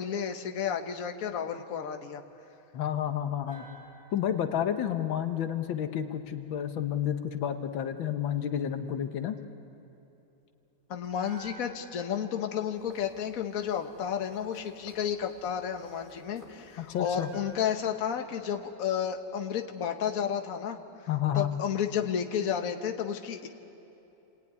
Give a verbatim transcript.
पहले ऐसे गए आगे जाके और रावण को हरा दिया। हाँ हाँ हाँ हाँ हाँ। तुम भाई बता रहे थे हनुमान जन्म से लेके कुछ ब- संबंधित कुछ बात बता रहे थे हनुमान जी के जन्म को लेके ना। हनुमान जी का जन्म तो मतलब उनको कहते हैं कि उनका जो अवतार है ना वो शिव जी का ही एक अवतार है हनुमान जी में। अच्छा अच्छा। और उनका ऐसा था कि जब अ, अमृत बांटा जा रहा था ना, हाँ हाँ तब हाँ। अमृत जब लेके जा रहे थे तब उसकी